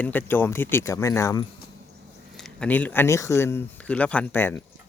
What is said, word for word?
เป็นกระโจมที่ติดกับแม่น้ำอันนี้อันนี้คืนคืนละพันแปด